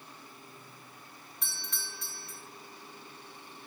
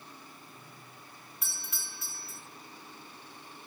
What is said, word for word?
(no speech)